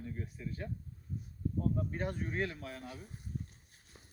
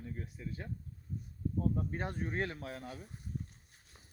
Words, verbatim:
göstereceğim. Ondan biraz yürüyelim Ayhan abi.